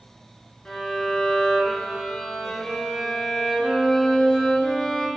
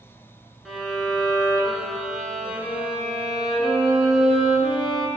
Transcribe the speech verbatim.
(no speech)